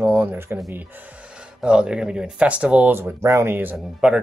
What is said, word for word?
and there's going to be oh, they're going to be doing festivals with brownies and butter